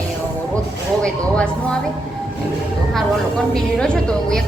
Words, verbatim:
રોવે તો અવાજ ન આવે તો સારું હાલો કન્ટિન્યુ રહેજો તો હું એક